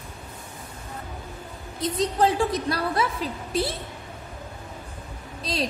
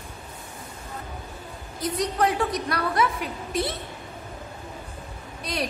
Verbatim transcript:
Is equal to कितना होगा fifty eight.